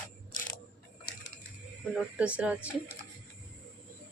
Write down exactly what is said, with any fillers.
ଲୋଟସ୍ର ଅଛି।